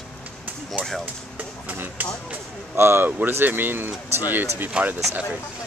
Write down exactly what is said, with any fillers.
more help. Mm-hmm. uh, what does it mean to you to be part of this effort?